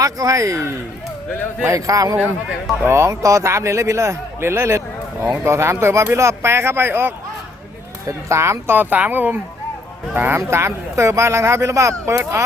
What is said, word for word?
พักก็ให้ไม่ข้ามครับผมสองต่อสามเล่นเลยพี่เลยเล่นเลยเล่นสองต่อสามเติมมาพี่รอบแปรครับไปออกเป็นสามต่อสามครับผมสามสามเติมมาหลังเท้าพี่รอบเปิด